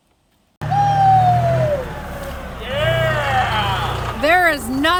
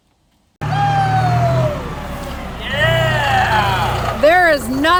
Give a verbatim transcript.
There is nothing